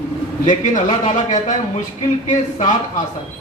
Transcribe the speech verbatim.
लेकिन अल्लाह ताला कहता है मुश्किल के साथ आसान।